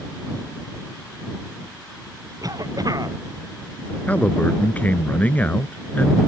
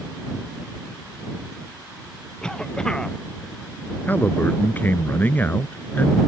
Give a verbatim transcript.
Halliburton came running out and